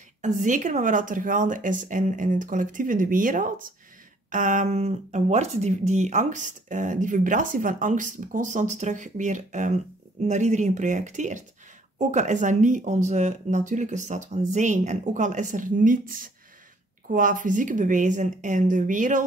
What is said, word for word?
En zeker met wat er gaande is in, in het collectief in de wereld, um, wordt die, die angst, uh, die vibratie van angst constant terug weer um, naar iedereen geprojecteerd. Ook al is dat niet onze natuurlijke staat van zijn. En ook al is er niet qua fysieke bewijzen in de wereld